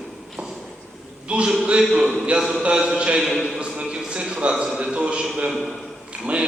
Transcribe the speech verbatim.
Дуже прикро, я звертаюся, звичайно, до представників цих фракцій, для того, щоб ми